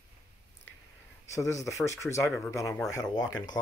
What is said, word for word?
So this is the first cruise I've ever been on where I had a walk-in closet.